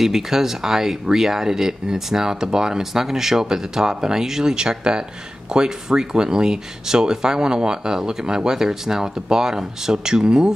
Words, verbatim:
See, because I re-added it and it's now at the bottom, it's not going to show up at the top, and I usually check that quite frequently. So if I want to uh, look at my weather, it's now at the bottom. So to move